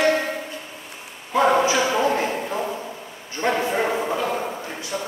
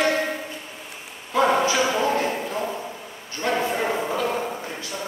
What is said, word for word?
Poi ad un certo momento Giovanni Ferrero Fonadora, che